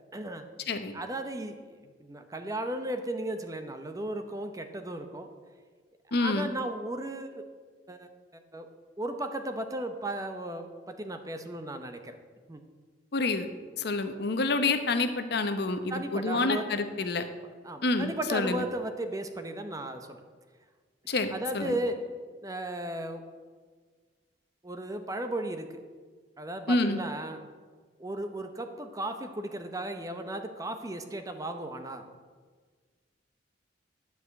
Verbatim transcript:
சரி. அதாவது இ ந கல்யாணம்னு எடுத்துட்டீங்கன்னு வச்சுக்கங்களேன், நல்லதும் இருக்கும், கெட்டதும் இருக்கும். ஆனா ம். நான் ஒரு அ அ ஒரு பக்கத்த பத்த ப பத்தி நான் பேசணும்னு நான் நெனைக்கிறேன். ம். புரியுது. சொல்லுங்க. உங்களுடைய தனிப்பட்ட அனுபவம். இது தனிப்பட்ட பொதுவான அனுபவத்த கருத்து இல்ல. ஆமா. ம். தனிப்பட்ட சொல்லுங்க. அனுபவத்த பத்தி பேஸ் பண்ணி தான் நான் சொல்றேன். சரி. அதாவது சொல்லுங்க. அ ஒரு பழமொழி இருக்கு. அதாவது பார்த்தீங்கன்னா, ம். ஒரு ஒரு கப்பு காஃபி குடிக்கிறதுக்காக எவனாவது காஃபி எஸ்டேட்ட வாங்குவானா?